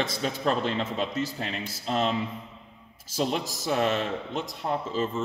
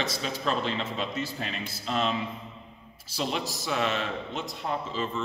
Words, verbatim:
That's, that's probably enough about these paintings. Um, so let's, uh, let's hop over